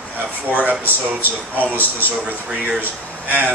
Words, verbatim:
have four episodes of homelessness over three years, and